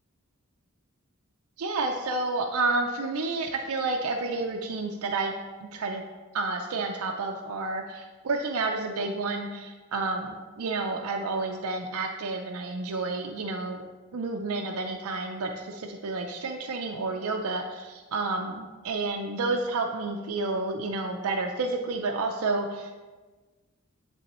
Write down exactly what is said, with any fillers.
Yeah, so um, for me, I feel like everyday routines that I try to uh, stay on top of are working out is a big one. Um, you know, I've always been active and I enjoy, you know, movement of any kind, but specifically like strength training or yoga. Um, and those help me feel, you know, better physically, but also